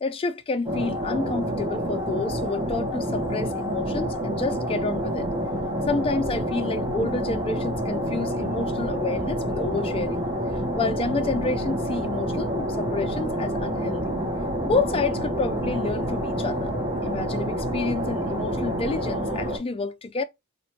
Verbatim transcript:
That shift can feel uncomfortable for those who were taught to suppress emotions and just get on with it. Sometimes I feel like older generations confuse emotional awareness with oversharing, while younger generations see emotional separations as unhealthy. Both sides could probably learn from each other. Imagine if experience and emotional intelligence actually worked together.